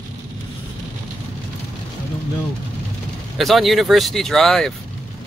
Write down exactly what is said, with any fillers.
I don't know. It's on University Drive.